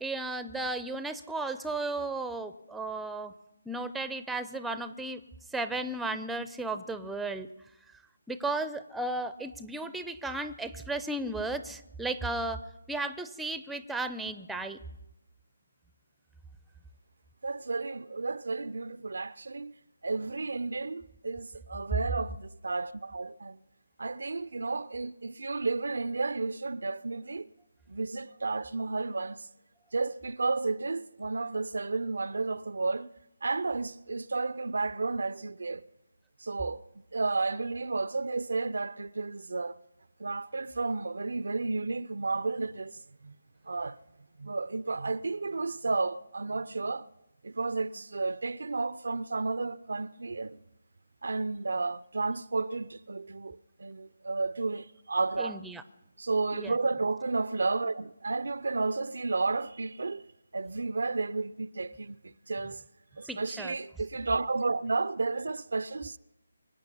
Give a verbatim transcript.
Yeah, the UNESCO also uh, noted it as the one of the seven wonders of the world, because uh, its beauty we can't express in words. Like uh, we have to see it with our naked eye. That's very that's very beautiful. Actually, every Indian is aware of this Taj Mahal, and I think you know, in if you live in India, you should definitely visit Taj Mahal once, just because it is one of the seven wonders of the world, and the his, historical background as you gave. So uh, I believe also they say that it is uh, crafted from a very very unique marble that is uh, well, it, wa- I think it was, uh, I'm not sure, it was ex- uh, taken out from some other country and, and uh, transported uh, to, in, uh, to Agra. India. So it Yes. was a token of love, and, and you can also see a lot of people everywhere. They will be taking pictures, Pictures. especially if you talk about love. There is a special